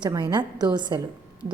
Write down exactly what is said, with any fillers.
ఇష్టమైన దోశలు.